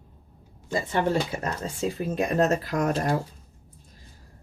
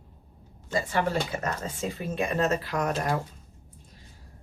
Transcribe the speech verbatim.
let's have a look at that. Let's see if we can get another card out.